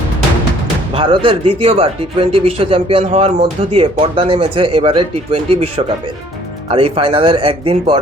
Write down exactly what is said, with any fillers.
ভারতের দ্বিতীয়বার T twenty বিশ্ব চ্যাম্পিয়ন হওয়ার মধ্য দিয়ে পর্দা নেমেছে এবারের টি টোয়েন্টি বিশ্বকাপের। আর এই ফাইনালের একদিন পর